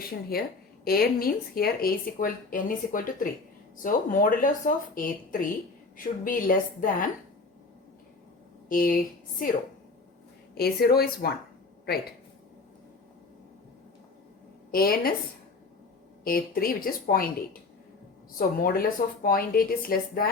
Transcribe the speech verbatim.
here. A means here A is equal, n is equal to three. So modulus of A three should be less than A zero. A zero is one, right? An is A three, which is zero point eight. So modulus of zero point eight is less than